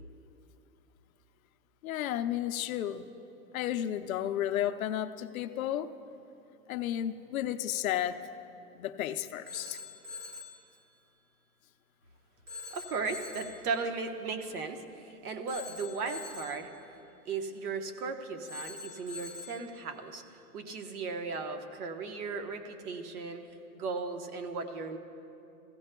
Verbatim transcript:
Yeah, yeah, I mean, it's true. I usually don't really open up to people. I mean, we need to set the pace first. Of course, that totally ma- makes sense. And well, the wild card is your Scorpio sun is in your tenth house, which is the area of career, reputation, goals, and what you're